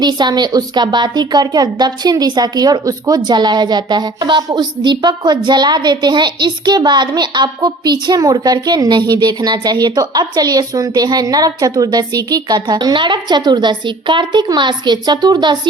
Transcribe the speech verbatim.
दिशा में उसका बाती करके और दक्षिण दिशा की ओर उसको जलाया जाता है। जब आप उस दीपक को जला देते हैं, इसके बाद में आपको पीछे मुड़ करके नहीं देखना चाहिए। तो अब चलिए सुनते हैं नरक चतुर्दशी की कथा। नरक चतुर्दशी कार्तिक मास के चतुर्दशी